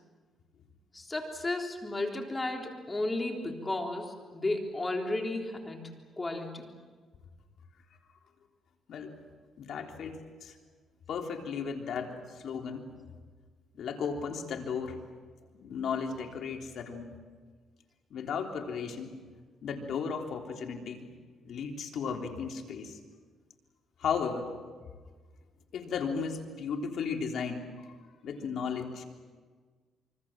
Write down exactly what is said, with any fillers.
Success multiplied only because they already had quality. Well, that fits perfectly with that slogan. Luck opens the door, knowledge decorates the room. Without preparation, the door of opportunity leads to a vacant space. However, if the room is beautifully designed with knowledge,